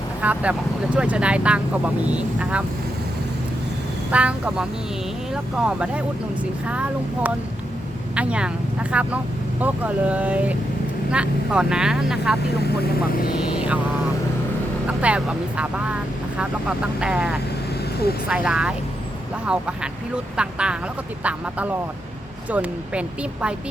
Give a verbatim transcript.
นะครับแต่จะช่วยจะได้ตังก็บ่มีนะครับตังก็บ่มีแล้วก็บ่ได้อุดหนุนสินค้าลุงพลอันอย่างนะครับเนาะโอ้ก็เลยณตอนนั้นนะครับที่ลุงพลยังบ่มีอ๋อตั้งแต่บ่มีสาบ้านนะครับแล้วก็ตั้งแต่ถูกใส่ร้ายแล้วเราก็หันพิรุธต่างๆแล้วก็ติดตามมาตลอดจนเป็นติ้มไป